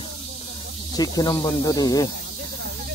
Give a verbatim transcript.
지키는 분들이